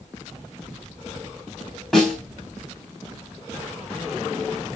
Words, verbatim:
(no speech)